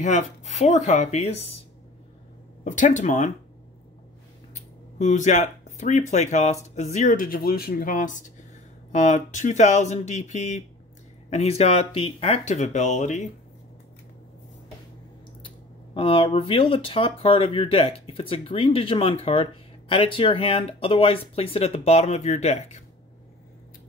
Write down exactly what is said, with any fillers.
We have four copies of Tentomon, who's got three play cost, a zero Digivolution cost, uh, two thousand D P, and he's got the active ability. Uh, reveal the top card of your deck. If it's a green Digimon card, add it to your hand, otherwise place it at the bottom of your deck.